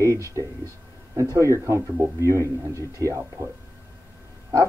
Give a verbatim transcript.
age days until you're comfortable viewing N G T output.